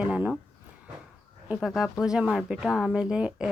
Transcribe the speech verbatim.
ನಾನು ಇವಾಗ ಪೂಜೆ ಮಾಡಿಬಿಟ್ಟು ಆಮೇಲೆ